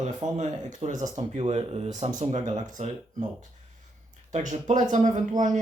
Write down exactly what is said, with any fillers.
telefony, które zastąpiły Samsunga Galaxy Note. Także polecam ewentualnie